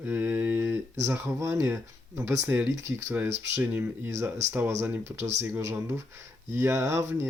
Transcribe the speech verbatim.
yy, zachowanie obecnej elitki, która jest przy nim i za, stała za nim podczas jego rządów, jawnie